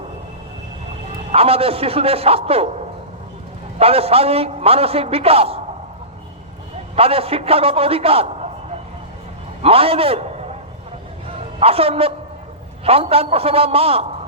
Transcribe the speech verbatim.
আমাদের শিশুদের স্বাস্থ্য, তাদের শারীরিক মানসিক বিকাশ, তাদের শিক্ষাগত অধিকার, মায়েদের আসন্ন সন্তান প্রসবা মা